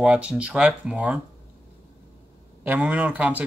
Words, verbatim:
Watch and subscribe for more. And let me know in the comments